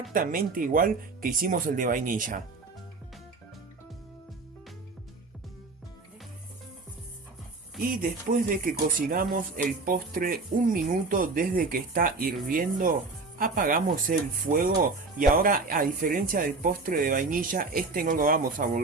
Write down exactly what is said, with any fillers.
exactamente igual que hicimos el de vainilla. Y después de que cocinamos el postre un minuto desde que está hirviendo, apagamos el fuego. Y ahora, a diferencia del postre de vainilla, este no lo vamos a volver